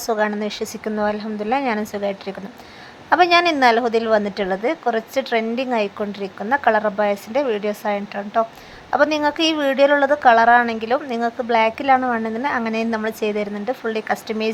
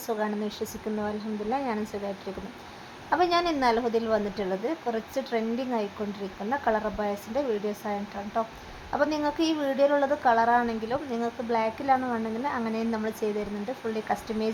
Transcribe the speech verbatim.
സുഖമാണെന്ന് വിശ്വസിക്കുന്നു. അൽഹംദുലില്ലാഹ് ഞാനും സുഖമായിട്ടിരിക്കുന്നു. അപ്പോൾ ഞാൻ ഇന്ന് അൽഹുദയിൽ വന്നിട്ടുള്ളത് കുറച്ച് ട്രെൻഡിങ് ആയിക്കൊണ്ടിരിക്കുന്ന കളർ അബായസിൻ്റെ വീഡിയോസ് ആയിട്ടാണ് കേട്ടോ. അപ്പോൾ നിങ്ങൾക്ക് ഈ വീഡിയോയിലുള്ളത് കളറാണെങ്കിലും നിങ്ങൾക്ക് ബ്ലാക്കിലാണ് വേണമെന്നുണ്ടെങ്കിൽ അങ്ങനെയും നമ്മൾ ചെയ്ത് തരുന്നുണ്ട്. Fully customise